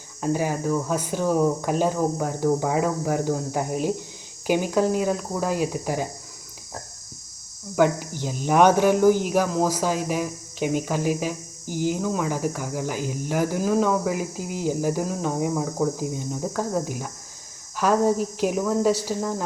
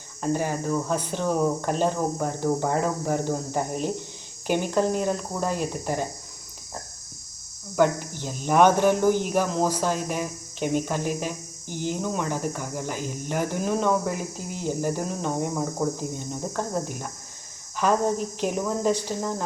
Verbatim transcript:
ಅಂದರೆ ಅದು ಹಸಿರು ಕಲರ್ ಹೋಗಬಾರ್ದು, ಬಾಡೋಗಬಾರ್ದು ಅಂತ ಹೇಳಿ ಕೆಮಿಕಲ್ ನೀರಲ್ಲಿ ಕೂಡ ಎತ್ತುತ್ತಾರೆ. ಬಟ್ ಎಲ್ಲದರಲ್ಲೂ ಈಗ ಮೋಸ ಇದೆ, ಕೆಮಿಕಲ್ ಇದೆ, ಏನೂ ಮಾಡೋದಕ್ಕಾಗಲ್ಲ. ಎಲ್ಲದನ್ನು ನಾವು ಬೆಳಿತೀವಿ, ಎಲ್ಲದನ್ನು ನಾವೇ ಮಾಡ್ಕೊಳ್ತೀವಿ ಅನ್ನೋದಕ್ಕಾಗೋದಿಲ್ಲ. ಹಾಗಾಗಿ ಕೆಲವೊಂದಷ್ಟನ್ನು